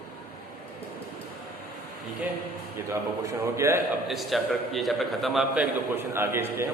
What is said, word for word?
ठीक है, ये तो आपका क्वेश्चन हो गया है। अब इस चैप्टर ये चैप्टर खत्म आपका, एक दो क्वेश्चन आगे इसके हैं